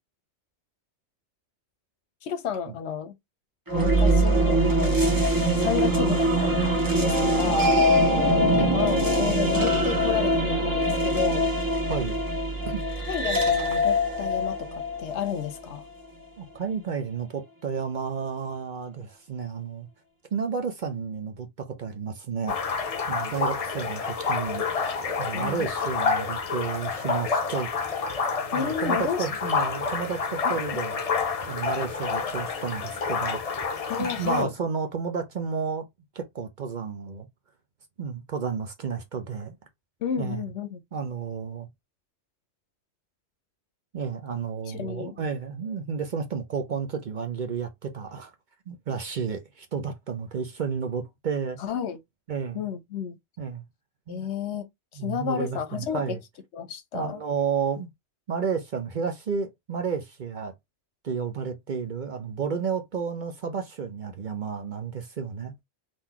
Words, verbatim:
ヒロさんは、あの、アメリカに住んでるので、さんがつ頃だったんですが、日本をいろいろ登ってこられたと思うんですけど、はい。海外で登った山とかってあるんですか？海外で登った山ですね。あの、キナバル山に登ったことありますね。あの大学生の時に、あのマレーシアに旅行しまして、うあの友ーん、ど達と、うし、まあ、友達と二人であのマレーシアに旅行したんですけど、あ、まあ、はい。その友達も結構登山を、うん、登山の好きな人で、うんうええ、んうん。あのええ、あ一緒の、に。ええ、で、その人も高校の時ワンゲルやってたらしい人だったので、一緒に登って、はい。ええ、うんうん。ええ、ええ、キナバルさん、登りましたね。初めて聞はい。きましあた。の、マレーシアの東マレーシアって呼ばれている、あの、ボルネオ島のサバ州にある山なんですよね。